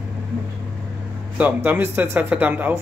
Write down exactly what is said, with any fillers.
So, da müsst ihr jetzt halt verdammt auf.